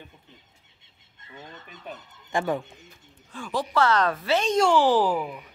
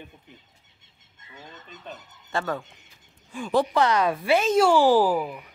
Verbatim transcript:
Um pouquinho. Tô tentando. Tá bom. Opa, veio!